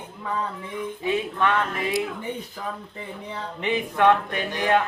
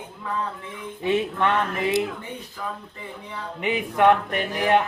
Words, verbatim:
Mani, Imani, Nisantenya, Nisantenya.